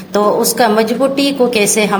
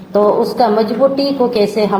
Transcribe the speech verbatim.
तो उसका मजबूती को कैसे हम